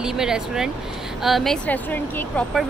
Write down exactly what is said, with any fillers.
दिल्ली में रेस्टोरेंट, मैं इस रेस्टोरेंट की एक प्रॉपर